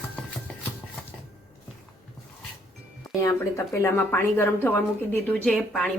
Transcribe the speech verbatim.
અહીંયા આપણે તપેલામાં પાણી ગરમ થવા મૂકી દીધું છે. પાણી